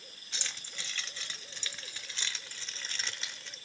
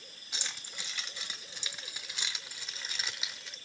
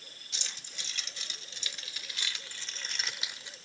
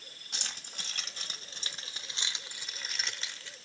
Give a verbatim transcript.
(no speech)